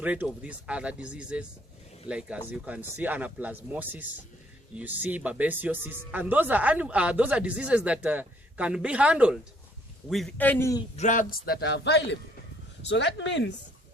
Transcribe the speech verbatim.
spread of these other diseases, like as you can see anaplasmosis, you see babesiosis, and those are uh, those are diseases that uh, can be handled with any drugs that are available. So that means